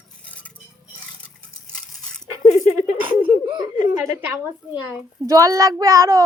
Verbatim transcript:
একটা চামচ নিয়ে আয়, জল লাগবে আরো।